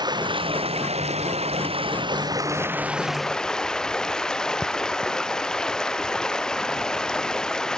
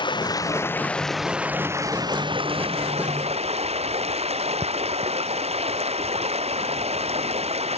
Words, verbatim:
(no speech)